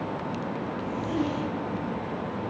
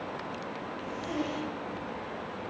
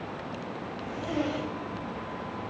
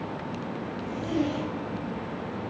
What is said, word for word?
(no speech)